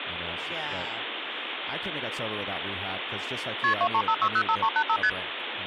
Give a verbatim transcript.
You know, so yeah. I couldn't have got sober without rehab because just like you, I needed I needed a, a break.